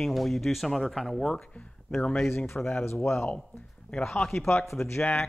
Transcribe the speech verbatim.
while you do some other kind of work. They're amazing for that as well. I got a hockey puck for the jack.